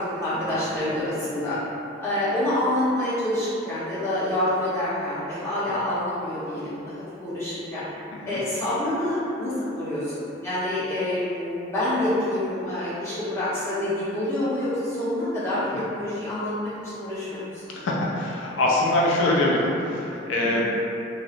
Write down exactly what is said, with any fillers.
Takım arkadaşların arasında. Eee, ona anlatmaya çalışırken ya da yardım ederken ve hâlâ anlamıyor diyelim, hafif uğraşırken, eee, sabrını nasıl koruyorsun? Yani, emm, "Ben yapayım, eee, keşke bıraksa." dediğin oluyor mu yoksa sonuna kadar o projeyi anlatmak için uğraşıyor musun? Aslında, hani, şöyle diyebilirim. Eee